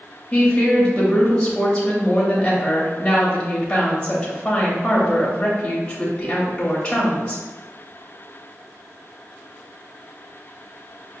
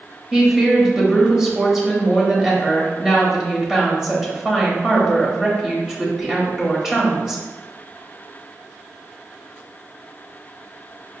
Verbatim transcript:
He feared the brutal sportsman more than ever, now that he had found such a fine harbor of refuge with the outdoor chums.